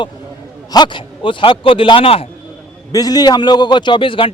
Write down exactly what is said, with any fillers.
हक है, उस हक को दिलाना है। बिजली हम लोगों को चौबीस घंटे